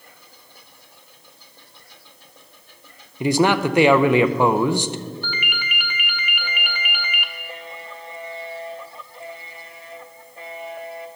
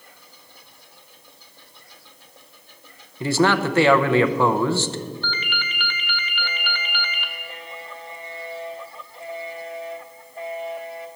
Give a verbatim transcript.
It is not that they are really opposed.